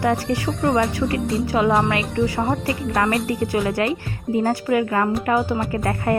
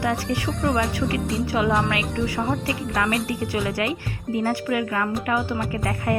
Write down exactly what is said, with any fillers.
তো আজকে শুক্রবার ছুটির দিন, চলো আমরা একটু শহর থেকে গ্রামের দিকে চলে যাই। দিনাজপুরের গ্রামটাও তোমাকে দেখাই।